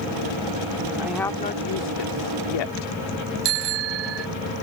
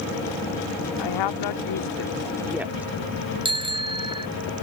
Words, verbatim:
I have not used it yet.